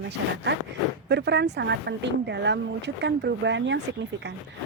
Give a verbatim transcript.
Masyarakat berperan sangat penting dalam mewujudkan perubahan yang signifikan.